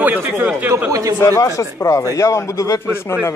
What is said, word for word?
Це ваша справа. Я вам буду виключно на